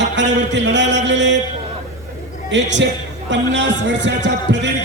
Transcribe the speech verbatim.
आखाड्यावरती लढायला लागलेले एकशे पन्नास वर्षाच्या प्रदीर्घ